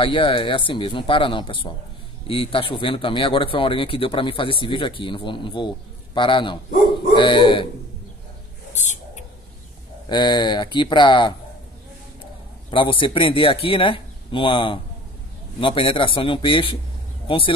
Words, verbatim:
Aí é, é assim mesmo, não para não, pessoal. E tá chovendo também, agora que foi uma horinha que deu pra mim fazer esse vídeo aqui. Não vou, não vou parar não. É, é, aqui pra, pra você prender aqui, né? Numa, numa penetração de um peixe. Quando você